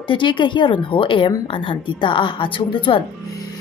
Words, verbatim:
te ti ke hi ron haw em an han ti ta a a chung te chuan